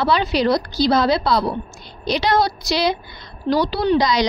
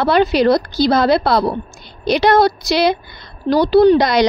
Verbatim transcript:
আবার ফেরত কিভাবে পাবো। এটা হচ্ছে নতুন ডায়লগ।